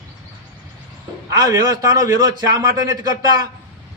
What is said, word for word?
આ વ્યવસ્થાનો વિરોધ શા માટે નથી કરતા?